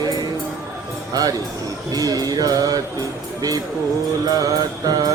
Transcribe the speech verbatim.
Hari Tirath विपुलता